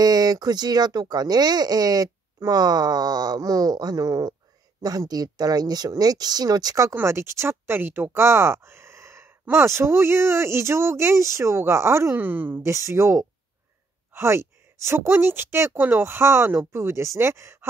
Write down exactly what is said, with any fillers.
えー、クジラとかね、えー、まあ、もう、あの、なんて言ったらいいんでしょうね。岸の近くまで来ちゃったりとか、まあ、そういう異常現象があるんですよ。はい。そこに来て、このハーのプーですね。